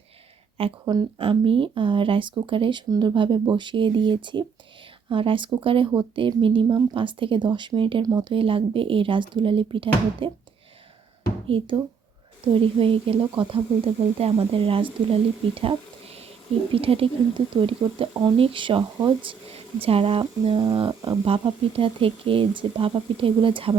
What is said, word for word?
এখন আমি রাইস কুকারে সুন্দরভাবে বসিয়ে দিয়েছি। রাইস কুকারে হতে মিনিমাম পাঁচ থেকে দশ মিনিটের মতোই লাগবে এই রাজদুলালি পিঠা হতে। এই তো তৈরি হয়ে গেল কথা বলতে বলতে আমাদের রাজদুলালি পিঠা। এই পিঠাটি কিন্তু তৈরি করতে অনেক সহজ। যারা ভাপা পিঠা থেকে যে ভাপা পিঠা এগুলো ঝামেলা